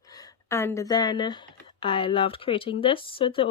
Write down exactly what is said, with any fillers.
And then I loved creating this with the